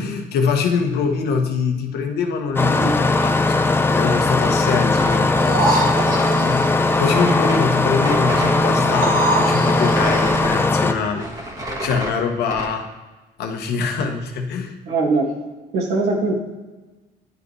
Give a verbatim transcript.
che facevi un pochino, ti, ti prendevano le senso, facevi un pochino, ti prendevano sopra stare, cioè una roba allucinante. Guarda, questa cosa qui